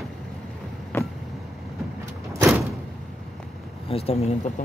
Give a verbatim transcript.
Ahí está, miren,